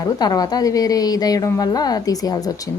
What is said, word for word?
తర్వాత అది వేరే ఇదయ్యడం వల్ల తీసేయాల్సి వచ్చింది.